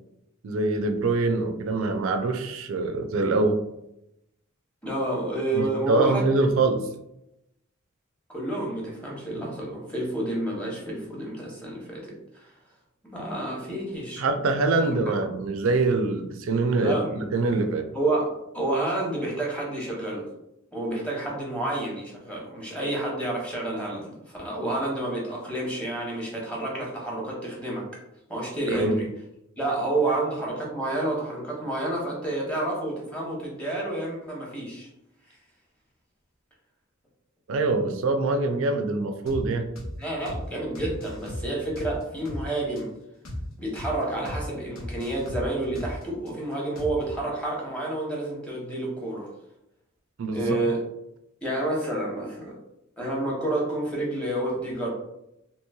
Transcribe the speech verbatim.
زي دي بروين وكده ما ما عادوش آه، زي الاول. اه آه، مستواهم وحتى نزل خالص. كلهم ما تفهمش ايه اللي حصل، في الفودين ما بقاش في الفودين بتاع السنة اللي فاتت، ما فيش. حتى هالاند ما مش زي السنين لا، السنتين اللي فاتوا. هو هو هالاند بيحتاج حد يشغله، هو بيحتاج حد معين يشغله، مش اي حد يعرف يشغل هالاند. ف... وهالاند ما بيتأقلمش، يعني مش هيتحرك لك تحركات تخدمك، ما هوش تيري ايوه. هنري. لا، هو عنده حركات معينة وتحركات معينة، فانت يا تعرفه وتفهمه وتديها له، يا اما ما فيش. ايوه بس هو مهاجم جامد المفروض يعني. لا لا، جامد جدا، بس هي الفكرة في مهاجم بيتحرك على حسب امكانيات زمايله اللي تحته، وفي مهاجم هو بيتحرك حركة معينة وانت لازم تديله الكورة. بالظبط. آه، يعني مثلا مثلا لما الكرة تكون في رجل اوديجارد،